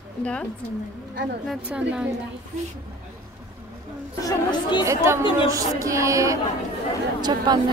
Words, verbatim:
Да? Национальный. Это мужские чапаны.